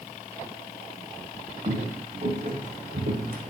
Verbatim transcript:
(no speech)